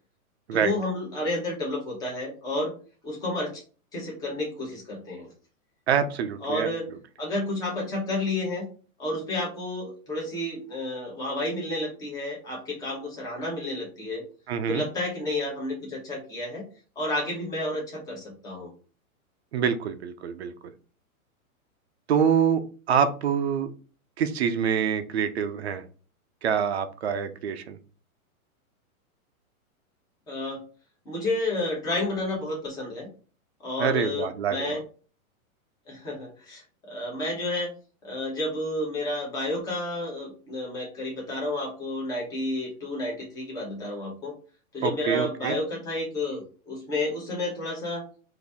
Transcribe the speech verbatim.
वो राइट। हमारे अंदर डेवलप होता है और उसको हम अच्छे से करने की कोशिश करते हैं। एब्सोल्युटली, और एब्सोल्युटली। अगर कुछ आप अच्छा कर लिए हैं और उसपे आपको थोड़ी-सी अ, वाहवाही मिलने लगती है, आपके काम को सराहना मिलने लगती है, हुँ, तो हुँ। लगता है कि नहीं यार हमने कुछ अच्छा किया है और आगे भी मैं और अच्छा कर सकता हूँ। बिल्कुल, बिल्कुल, बिल्कुल। तो आप किस चीज़ में क्रिएटिव हैं? क्या आपका है क्रिएशन? अ, मुझे अ, ड्राइंग बनाना बहुत पसंद है और अरे वाह! मैं लाजवाब। अ, मैं जो है अ, जब मेरा बायो का अ, न मैं करीब बता रहा हूँ आपको बानवे तिरानवे की बात बता रहा हूँ आपको। तो जब ओके, मेरा ओके। बायो का था एक उसमें उस समय थोड़ा-सा